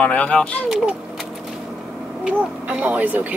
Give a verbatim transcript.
On Ale House? I'm always okay.